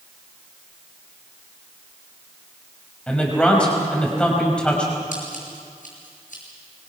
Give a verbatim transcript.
And the grunt and the thumping touched